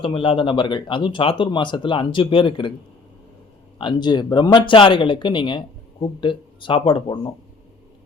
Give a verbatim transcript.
இல்லாத நபர்கள், அதுவும் சாத்துர் மாதத்தில் அஞ்சு பேருக்கு இருக்குது, அஞ்சு பிரம்மச்சாரிகளுக்கு நீங்கள் கூப்பிட்டு சாப்பாடு போடணும்.